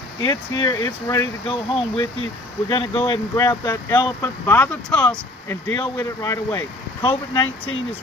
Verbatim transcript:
It's here. It's ready to go home with you. We're going to go ahead and grab that elephant by the tusk and deal with it right away. COVID nineteen is